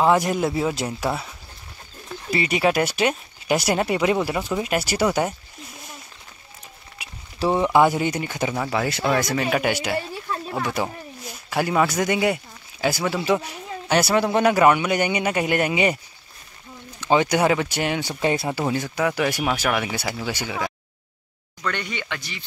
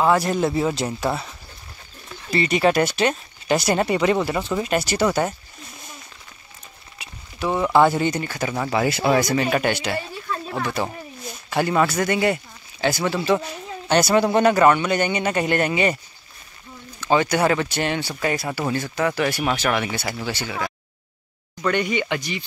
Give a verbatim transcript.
आज है लवी और जैन का पीटी का टेस्ट टेस्ट है ना, पेपर ही बोलते हैं ना उसको भी, टेस्ट ही तो होता है। तो आज हो रही इतनी खतरनाक बारिश और ऐसे में इनका टेस्ट है। अब बताओ खाली मार्क्स दे देंगे? ऐसे में तुम तो ऐसे में तुमको ना ग्राउंड में ले जाएंगे ना कहीं ले जाएंगे, और इतने सारे बच्चे हैं, उन सबका एक साथ तो हो नहीं सकता, तो ऐसे मार्क्स चढ़ा देंगे शायद, मेरे को ऐसे लग रहा है। बड़े ही अजीब